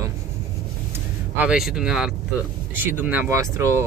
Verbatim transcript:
aveți și dumneavoastră, și dumneavoastră